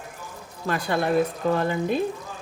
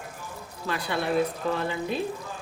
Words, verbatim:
మసాలా వేసుకోవాలండి.